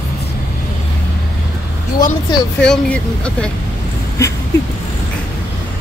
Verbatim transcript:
You want me to film you? Okay.